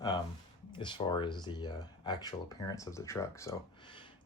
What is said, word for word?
um, as far as the uh, actual appearance of the truck. So